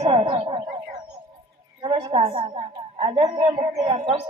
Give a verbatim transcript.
नमस्कार. आदरणीय मुख्याध्यापक